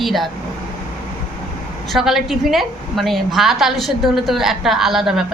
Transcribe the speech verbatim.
কী রাখবো? সকালে টিফিনে মানে ভাত আলু সেদ্ধ হলে তো একটা আলাদা ব্যাপার।